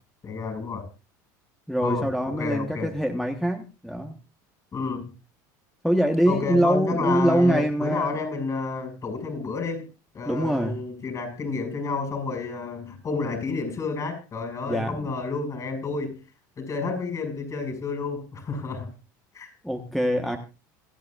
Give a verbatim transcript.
tay ga đúng rồi. Rồi ừ, sau đó okay, mới lên okay. các cái hệ máy khác đó. Ừ. Thôi vậy đi, okay, lâu là lâu ngày mà anh em mình uh, tụ thêm một bữa đi. Uh, đúng rồi, truyền đạt kinh nghiệm cho nhau, xong rồi uh, ôn lại kỷ niệm xưa cái. Trời ơi, dạ. Không ngờ luôn, thằng em tôi tôi chơi hết mấy game tôi chơi ngày xưa luôn. Ok anh.